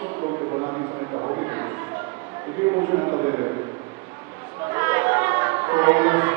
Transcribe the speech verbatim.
Proprio con anni sono i e che emozione avete?